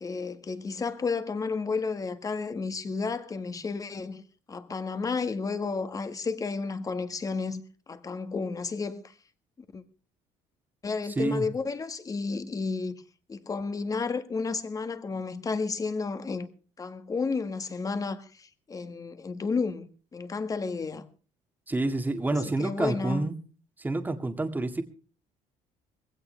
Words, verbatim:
eh, que quizás pueda tomar un vuelo de acá de mi ciudad que me lleve a Panamá y luego hay, sé que hay unas conexiones a Cancún, así que ver el tema de Sí, vuelos y, y, y combinar una semana, como me estás diciendo, en Cancún y una semana en, en Tulum. Me encanta la idea. sí, sí, sí. Bueno, Así que siendo bueno, Cancún, siendo Cancún tan turístico,